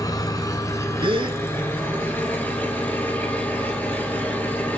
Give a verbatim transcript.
Et